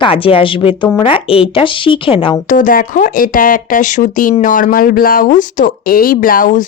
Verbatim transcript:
কাজে আসবে, তোমরা এইটা শিখে নাও। তো দেখো এটা একটা সুতির নর্মাল ব্লাউজ। তো এই ব্লাউজ